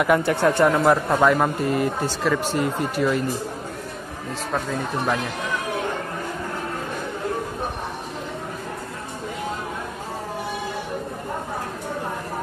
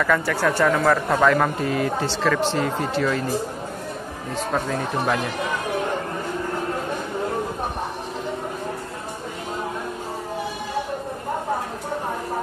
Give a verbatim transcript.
Akan cek saja nomor Bapak Imam di deskripsi video ini. Ini seperti ini dombanya.